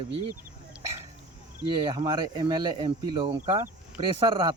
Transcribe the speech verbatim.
भी ये हमारे एमएलए एमपी लोगों का प्रेशर रहा